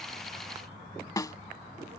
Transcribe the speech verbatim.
(no speech)